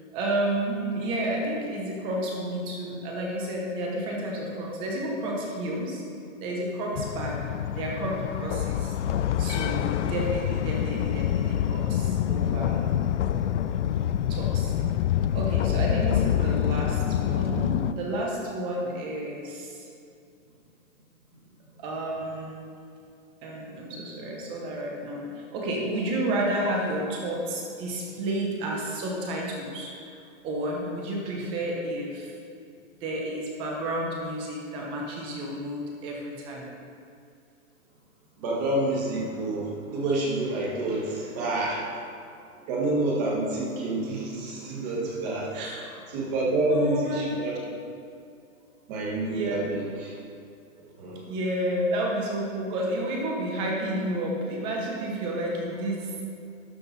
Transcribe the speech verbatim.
Um, yeah, I think it's the Crocs for me too. Uh, like you said, there are different types of Crocs. There's even Crocs heels. There is a Crocs bag. There are Crocs crosses. So definitely, definitely, definitely Crocs over tops. Okay, so I think this is the last one. The last one is um. um, I'm so sorry, I saw that right now. Okay, would you rather have your thoughts displayed as subtitles, or would you prefer if there is background music that matches your mood every time? Background music oh, nobody should know my thoughts. Ah, you cannot know what I'm thinking. Please don't do that. So background Oh music should my match my mood yeah. abeg. um Yeah, that would be so cool because it will even be hyping you up. Imagine if you're like in this